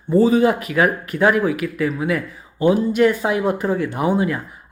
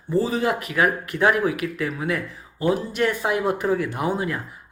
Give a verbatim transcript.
모두가 기가, 기다리고 있기 때문에 언제 사이버 트럭이 나오느냐,